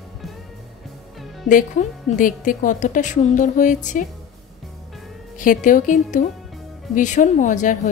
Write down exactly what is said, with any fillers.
দেখুন দেখতে কতটা সুন্দর হয়েছে, খেতেও কিন্তু ভীষণ মজার হয়েছে।